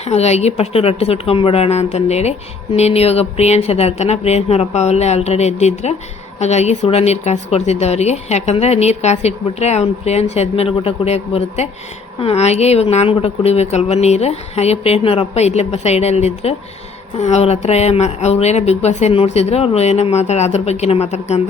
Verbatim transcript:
ಹಾಗಾಗಿ ಫಸ್ಟು ರೊಟ್ಟಿ ಸುಟ್ಕೊಂಡ್ಬಿಡೋಣ ಅಂತಂದೇಳಿ ಇನ್ನೇನು ಇವಾಗ ಪ್ರಿಯಾಂಶ್ ಎದ್ದಾಳ್ತಾನೆ. ಪ್ರಿಯಾಂಶ್ನವರಪ್ಪ ಅವಲ್ಲೇ ಆಲ್ರೆಡಿ ಎದ್ದಿದ್ರು, ಹಾಗಾಗಿ ಸುಡ ನೀರು ಕಾಯಿಸ್ಕೊಡ್ತಿದ್ದೆ ಅವರಿಗೆ. ಯಾಕಂದರೆ ನೀರು ಕಾಯಿಸಿಟ್ಬಿಟ್ರೆ ಅವ್ನು ಪ್ರಿಯಾಂಶ್ ಎದ್ಮೇಲೆ ಊಟ ಕುಡಿಯೋಕ್ಕೆ ಬರುತ್ತೆ. ಹಾಗೆ ಇವಾಗ ನಾನು ಊಟ ಕುಡಿಬೇಕಲ್ವ ನೀರು. ಹಾಗೆ ಪ್ರಿಯಾಂಶ್ನವರಪ್ಪ ಇಲ್ಲೇ ಬ ಸೈಡಲ್ಲಿದ್ದರು. ಅವ್ರ ಹತ್ರ ಮ ಅವ್ರೇನೋ ಬಿಗ್ ಬಾಸ್ ಏನು ನೋಡ್ತಿದ್ರು, ಅವ್ರು ಏನೋ ಮಾತಾಡ ಅದ್ರ ಬಗ್ಗೆನೇ ಮಾತಾಡ್ಕೊಂಡು